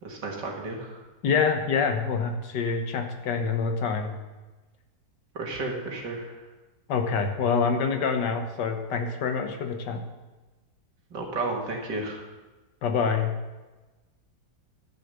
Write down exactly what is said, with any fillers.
It's nice talking to you. Yeah, yeah, we'll have to chat again another time. For sure, for sure. Okay, well, I'm going to go now, so thanks very much for the chat. No problem, thank you. Bye-bye.